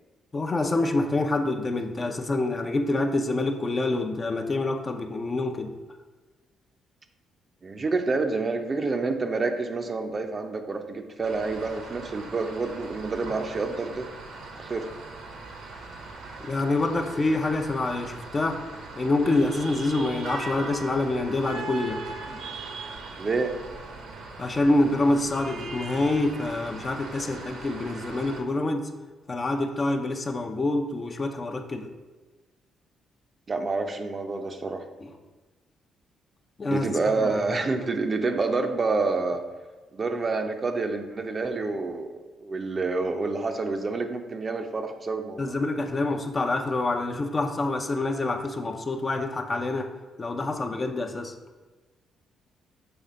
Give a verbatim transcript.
هو احنا اصلا مش محتاجين حد قدام. انت اساسا يعني جبت لعيبه الزمالك كلها اللي قدام، ما تعمل اكتر بك- منهم كده. مش فكرة لعيبة الزمالك، فكرة إن أنت مراكز مثلا ضعيف عندك ورحت جبت فيها لعيبة، وفي نفس الوقت برضه المدرب معرفش يقدر ده، خسرت. يعني برضك في حاجه سمع شفتها ان ممكن اساسا زيزو ما يلعبش بعد كاس العالم للانديه بعد كل ده، ليه؟ عشان بيراميدز صعدت النهائي، فمش عارف الكاس هيتاجل بين الزمالك وبيراميدز، فالعقد بتاعه يبقى لسه موجود وشويه حوارات كده. لا معرفش الموضوع ده الصراحة. دي انا تبقى دي دي تبقى ضربة ضربة يعني قاضية للنادي الأهلي و... وال... واللي حصل، والزمالك ممكن يعمل فرح بسبب الموضوع ده. الزمالك هتلاقيه مبسوط على اخره. يعني انا شفت واحد صاحبي اساسا نازل على الفيس ومبسوط وقاعد يضحك علينا، لو ده حصل بجد اساسا.